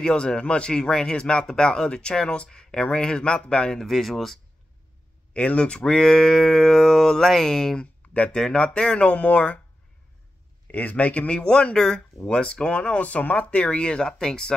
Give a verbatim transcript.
videos, and as much as he ran his mouth about other channels and ran his mouth about individuals, it looks real lame that they're not there no more. It's making me wonder what's going on. So my theory is, I think so.